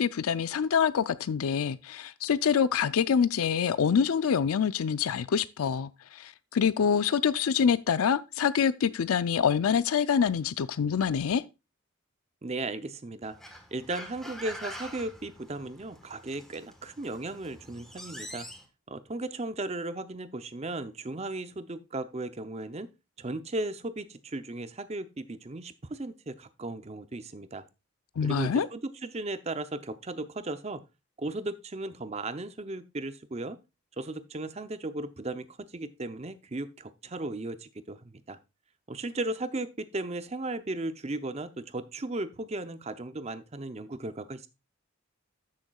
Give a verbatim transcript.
비 부담이 상당할 것 같은데, 실제로 가계 경제에 어느 정도 영향을 주는지 알고 싶어. 그리고 소득 수준에 따라 사교육비 부담이 얼마나 차이가 나는지도 궁금하네. 네, 알겠습니다. 일단 한국에서 사교육비 부담은요, 가계에 꽤나 큰 영향을 주는 편입니다. 어, 통계청 자료를 확인해 보시면 중하위 소득 가구의 경우에는 전체 소비 지출 중에 사교육비 비중이 십 퍼센트에 가까운 경우도 있습니다. 그리고 이제 정말? 소득 수준에 따라서 격차도 커져서 고소득층은 더 많은 소교육비를 쓰고요. 저소득층은 상대적으로 부담이 커지기 때문에 교육 격차로 이어지기도 합니다. 어 실제로 사교육비 때문에 생활비를 줄이거나 또 저축을 포기하는 가정도 많다는 연구 결과가 있습니다.